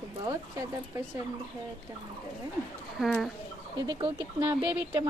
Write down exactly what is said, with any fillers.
बहुत ज्यादा पसंद है टमाटर। हाँ, ये देखो कितना बेबी टमाटर।